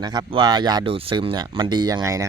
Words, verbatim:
นะครับว่ายาดูดซึมเนี่ยมันดียังไงนะ